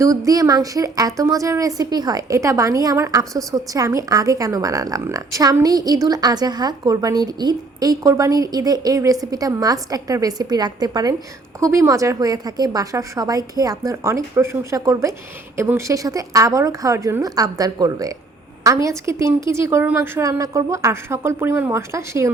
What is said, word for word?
দুধ দিয়ে মাংসের এত মজার রেসিপি হয়, এটা বানিয়ে আমার আফসোস হচ্ছে আমি আগে কেন বানালাম না। সামনেই ঈদুল আজহা, কোরবানির ঈদ। এই কোরবানির ঈদে এই রেসিপিটা মাস্ট একটা রেসিপি রাখতে পারেন, খুবই মজার হয়ে থাকে। বাসার সবাই খেয়ে আপনার অনেক প্রশংসা করবে এবং সেই সাথে আবারও খাওয়ার জন্য আবদার করবে। আমি আজকে তিন কেজি গরুর মাংস রান্না করব আর সকল পরিমাণ মশলা সেই